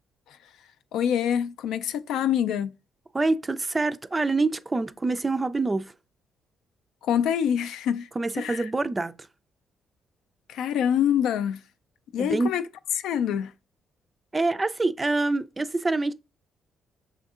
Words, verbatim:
Oiê, como é que você tá, amiga? Oi, tudo certo? Olha, nem te conto, comecei um hobby novo. Conta aí. Comecei a fazer bordado. Caramba! E É aí, como bem. é que tá sendo? É assim, ahn, eu sinceramente